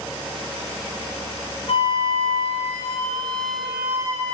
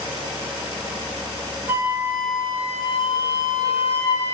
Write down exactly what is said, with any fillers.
(no speech)